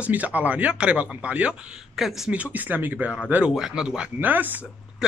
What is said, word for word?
سميتها الانيا قريبه لانطاليا، كان سميتو اسلامي كبيره. داروا واحد ناض واحد الناس